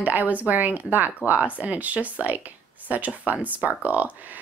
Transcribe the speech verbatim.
and I was wearing that gloss, and it's just like such a fun sparkle.